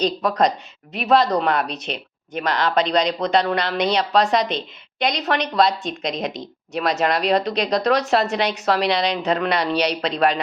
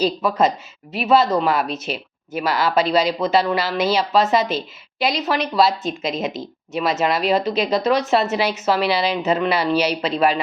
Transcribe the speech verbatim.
એક વખત વિવાદોમાં આવી છે, જેમાં આ પરિવારે પોતાનું નામ નહીં આપવા સાથે ટેલિફોનિક વાતચીત કરી હતી, જેમાં જણાવ્યું હતું કે ગતરોજ સાંજના એક સ્વામિનારાયણ ધર્મના અનુયાયી પરિવારના